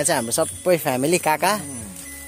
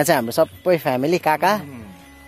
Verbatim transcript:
चाहिँ हाम्रो सबै फ्यामिली काका